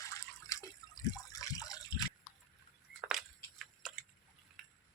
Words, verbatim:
(no speech)